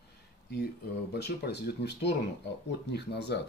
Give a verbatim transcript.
И большой палец идет не в сторону, а от них назад.